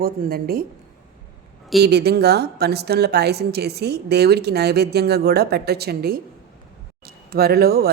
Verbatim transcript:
పోతుందండి. ఈ విధంగా పనస్తోనల పాయసం చేసి దేవుడికి నైవేద్యంగా కూడా పెట్టొచ్చండి. త్వరలో